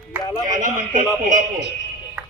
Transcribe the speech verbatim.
याला म्हणतात पोळापोळ.